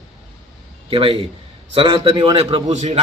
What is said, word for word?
કે ભાઈ સનાતનીઓને પ્રભુ શ્રી